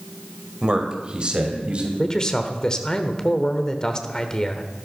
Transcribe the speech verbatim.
Mark, he said, using... Rid yourself of this I am a poor worm in the dust idea.